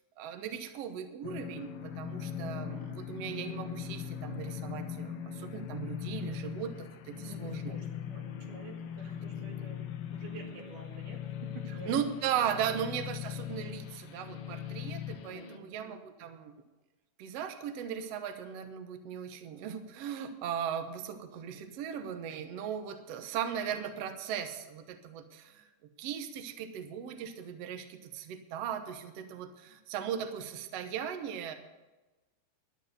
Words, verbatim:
а, новичковый уровень, потому что вот у меня я не могу сесть и там нарисовать, э, особенно там людей или животных, вот эти Ну, сложные. сложно, да. Человек, кажется, уже это уже верхняя планка, нет? Ну да, да, но мне кажется, особенно лица, да, вот портреты, поэтому я могу там пейзаж какой-то нарисовать, он, наверное, будет не очень а, высококвалифицированный, но вот сам, наверное, процесс, вот это вот кисточкой ты водишь, ты выбираешь какие-то цвета, то есть вот это вот само такое состояние,